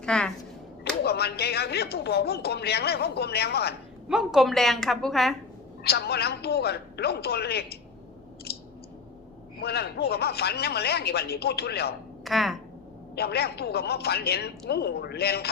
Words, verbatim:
ค่ะผู้กับมันใจครับนี่ผู้บอกวงกลมแดงเลยวงกลมแดงมากันวงกลมแดงครับผู้คะสัมมน้ำผู้กับลงตัวเล็กเมื่อนั้นผู้กับมาฝันยังมาแรงอีกวันนี้ผู้ทุนแล้วค่ะยังแรงผู้กับมาฝันเห็นงูแลน